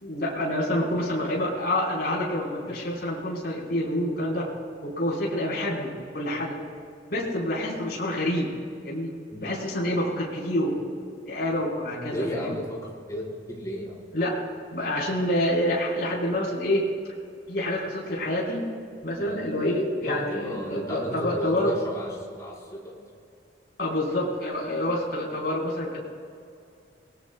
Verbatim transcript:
لا انا مثلا بكون مثلا غريبه اه انا قاعده كده ما فيش مثلا بكون مثلا في هدوء والكلام ده والجو ساكت انا بحبه كل حاجه، بس بحس بشعور غريب فاهمني، بحس مثلا ايه بفكر كتير وكآبه وهكذا ليه يا عم فاهمني. تفكر في كده كتير ليه يا عم؟ لا بقى عشان آه، لحد ما مثلا ايه في حاجات حصلت لي في حياتي مثلا اللي هو ايه يعني اه اه لو ت- قعدت تج- تفكر كده تجارب. اشرب عص- عصير. اه بالظبط يعني اللي هو تجارب مثلا كانت